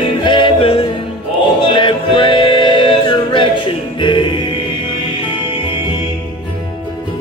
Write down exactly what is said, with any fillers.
in heaven on that resurrection day.